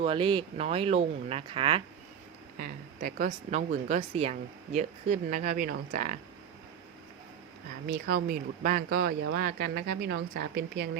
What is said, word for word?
ตัวเลขน้อยลงนะคะอ่าแต่ก็น้องหวึงก็เสี่ยงเยอะขึ้นนะคะพี่น้องจ๋ามีเข้ามีหลุดบ้างก็อย่าว่ากันนะคะพี่น้องจ๋าเป็นเพียง